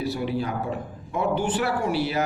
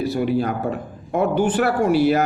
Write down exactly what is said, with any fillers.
sorry यहाँ पर, और दूसरा कोण ये